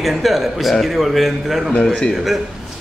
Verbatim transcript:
que entrar, después claro. Si quiere volver a entrar no, no puede. Sí. Pero